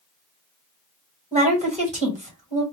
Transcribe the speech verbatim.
Letter the fifteenth.